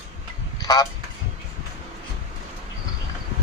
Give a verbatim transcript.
ครับ